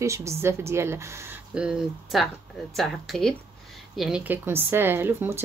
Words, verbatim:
فيهش بزاف ديال التعقيد، يعني كيكون ساهل وفي